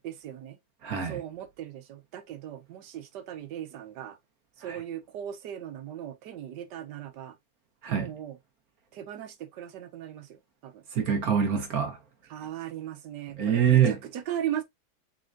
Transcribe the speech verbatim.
ですよね。はい、そう思ってるでしょ。だけどもしひとたびレイさんがそういう高性能なものを手に入れたならば、はい、もう手放して暮らせなくなりますよ。多分世界変わりますか？変わりますね。これめちゃくちゃ変わります。